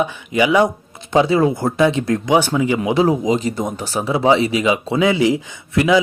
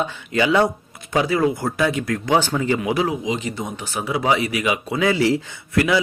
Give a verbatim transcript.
ಎಲ್ಲ ಸ್ಪರ್ಧಿಗಳು ಒಟ್ಟಾಗಿ ಬಿಗ್ ಬಾಸ್ ಮನೆಗೆ ಮೊದಲು ಹೋಗಿದ್ದು ಅಂತ ಸಂದರ್ಭ ಇದೀಗ ಕೊನೆಯಲ್ಲಿ ಫಿನಾಲೆ